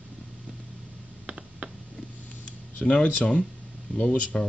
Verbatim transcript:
So now it's on, lowest power.